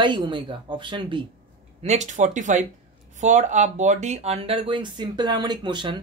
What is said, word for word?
by omega. Option B. Next forty-five. For a body undergoing simple harmonic motion,